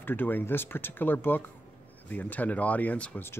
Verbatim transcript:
After doing this particular book, the intended audience was just